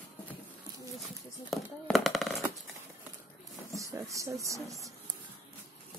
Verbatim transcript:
Сейчас, сейчас, сейчас.